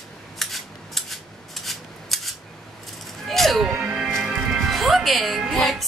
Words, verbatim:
Ew! Hugging! Like